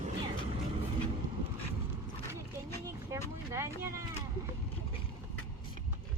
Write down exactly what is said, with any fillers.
เนี่ยเนี่ยเจ๊ยังแข็งมือได้เนี่ยนะ